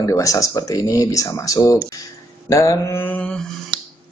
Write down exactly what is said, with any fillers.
dewasa seperti ini bisa masuk. Dan